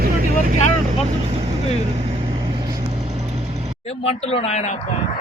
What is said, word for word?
వరకు ఏమంటారు మనుషులు చుట్టుపోయారు ఏం మంటలో నాయన అప్ప